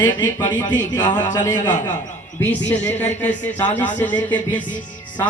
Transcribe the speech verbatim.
की पड़ी थी, कहा चलेगा बीस से लेकर के चालीस से लेकर बीस